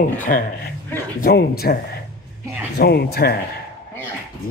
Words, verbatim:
Zone time. Zone time. Zone time.